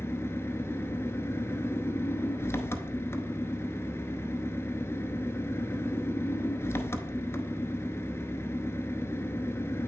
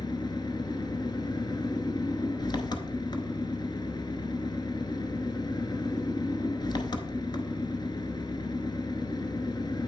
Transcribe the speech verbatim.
(no speech)